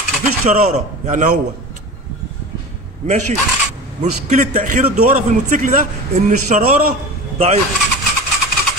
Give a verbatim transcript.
مفيش شراره يعني اهو ماشي. مشكله تاخير الدواره في الموتوسيكل ده ان الشراره ضعيفه.